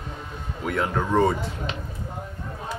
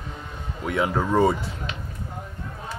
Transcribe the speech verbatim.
We on the road.